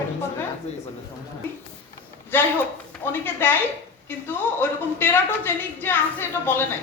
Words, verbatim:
যাই হোক অনেকে দেয় কিন্তু ওইরকম টেরাটোজেনিক যে আছে এটা বলে নাই।